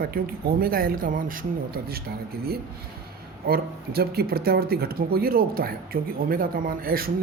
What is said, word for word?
क्योंकि omega L का मान शून्य होता है अधिष्ठान के लिए, और जबकि प्रत्यावर्ती घटकों को ये रोकता है क्योंकि ओमेगा का मान अशून्य